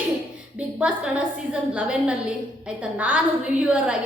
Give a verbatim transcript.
big boss Kannada season ಲೆವೆನ್ನಲ್ಲಿ ಆಯಿತಾ ನಾನು reviewer ಆಗಿ